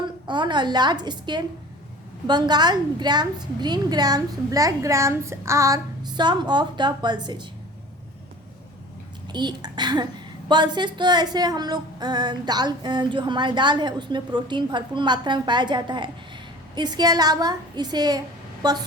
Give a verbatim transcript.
on a large scale. Bengal grams, green grams, black grams are some of the pulses. Pulses तो ऐसे हम लोग दाल, जो हमारी दाल है उसमें प्रोटीन भरपूर मात्रा में पाया जाता है। इसके अलावा इसे पशु